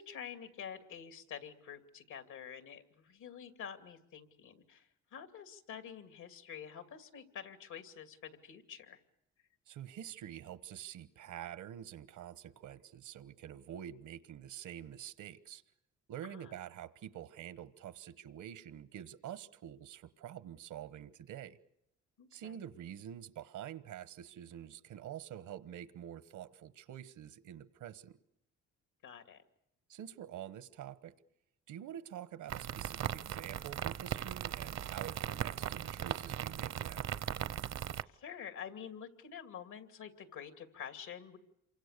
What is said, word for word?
Trying to get a study group together, and it really got me thinking, how does studying history help us make better choices for the future? So, history helps us see patterns and consequences so we can avoid making the same mistakes. Learning Ah, about how people handled tough situations gives us tools for problem solving today. Seeing the okay. reasons behind past decisions can also help make more thoughtful choices in the present. Got it. Since we're on this topic, do you want to talk about a specific example from history and how it connects to the choices we make now? Sure. I mean, looking at moments like the Great Depression,